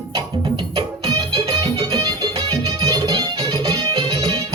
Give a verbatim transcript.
(no speech)